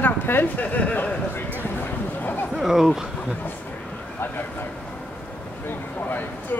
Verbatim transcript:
Happen. Oh. I don't know.